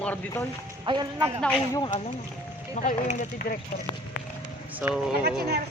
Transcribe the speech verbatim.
Dito. Ay, alam na, nauyong, alam. Nakayuyong dati director. So,